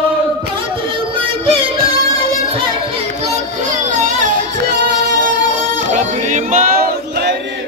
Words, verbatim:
Обнимал.